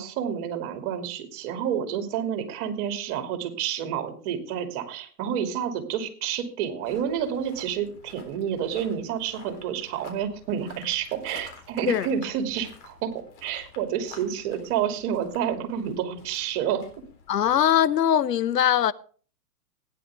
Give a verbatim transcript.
送的那个蓝罐曲奇，然后我就在那里看电视，然后就吃嘛，我自己在家，然后一下子就是吃顶了，因为那个东西其实挺腻的，就是你一下吃很多，肠胃很难受。从那次之后，我就吸取了教训，我再也不敢多吃了。啊，那我明白了。